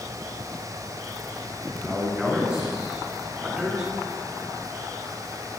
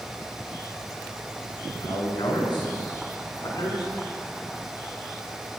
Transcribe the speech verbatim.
Our yards, hundred.